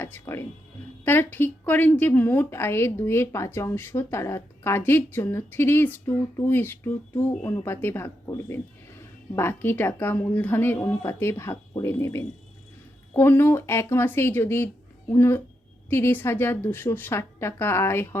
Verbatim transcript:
কাজ করেন। তারা ঠিক করেন যে মোট আয়ের দুইয়ের পাঁচ অংশ তারা কাজের জন্য three is to two is to two অনুপাতে ভাগ করবেন, বাকি টাকা মূলধনের অনুপাতে ভাগ করে নেবেন। কোনো এক মাসেই যদি উনতিরিশ হাজার দুশো ষাট টাকা আয় হয়